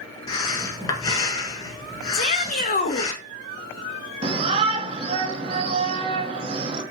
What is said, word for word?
Damn you!